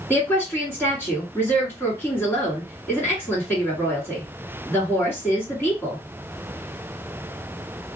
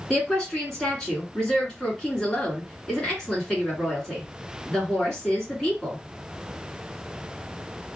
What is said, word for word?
The equestrian statue, reserved for kings alone, is an excellent figure of royalty. The horse is the people.